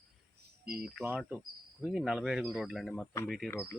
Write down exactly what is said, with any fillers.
ఈ ప్లాట్ నలభై అడుగుల రోడ్లు అండి, మొత్తం బీటీ రోడ్లు.